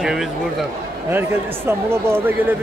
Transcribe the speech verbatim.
Ceviz burada. Herkes İstanbul'a bağda gelebilir.